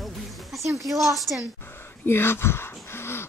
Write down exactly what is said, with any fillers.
I think we lost him. Yep.